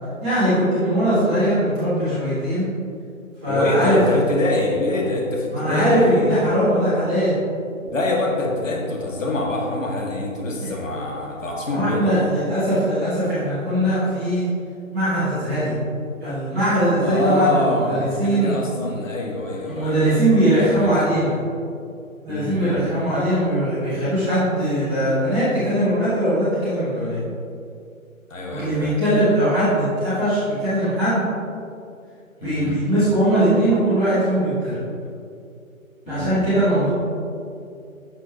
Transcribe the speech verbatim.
يعني كنت من وانا صغير متربي شويتين، وانت انت في فعارف. الابتدائي ليه ده انت في انا ابتدائي؟ عارف ان ده حرام وده حلال. لا يا واد، ده ابتدائي انتوا بتهزروا مع بعض، حرام حلال ايه؟ انتوا لسه ما طلعتوش من ما هو البيضه. احنا للاسف للاسف احنا كنا في معهد ازهري. فالمعهد الازهري طبعا اه احنا المدرسين كده اصلا، ايوه ايوه ايوه. المدرسين بيرخموا علينا. المدرسين امم بيرخموا علينا وما بيخلوش حد، لا بنات تكلم ولاد ولا ولاد تكلم الولاد. ايوه ايوه واللي فاهم. بيتكلم لو حد اتقفش بيكلم حد، بي- بيتمسكوا هما الاثنين وكل واحد فيهم بيتضرب. عشان كده الموضوع